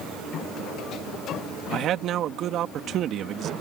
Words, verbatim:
I had now a good opportunity of ex